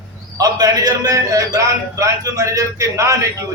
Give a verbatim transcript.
अब मैनेजर में branch branch में मैनेजर के ना आने की